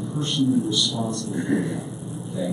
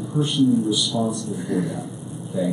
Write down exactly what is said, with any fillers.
personally responsible for that.